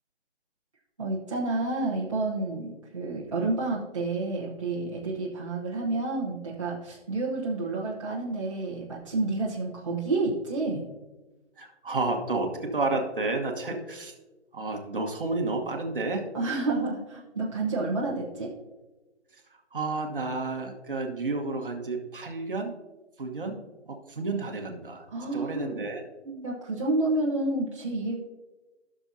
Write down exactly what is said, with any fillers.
어, 있잖아. 이번 그 여름방학 때 우리 애들이 방학을 하면 내가 뉴욕을 좀 놀러 갈까 하는데 마침 네가 지금 거기에 있지? 아, 또 어떻게 또 알았대? 나 책, 아, 너 소문이 너무 빠른데? 너 간지 얼마나 됐지? 아, 나, 그, 뉴욕으로 간지 팔 년? 구 년? 어, 구 년 다 돼간다. 진짜 아, 오래됐네. 야, 그 정도면은 제이